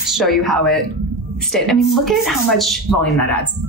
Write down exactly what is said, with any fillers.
show you how it stayed. I mean, look at how much volume that adds.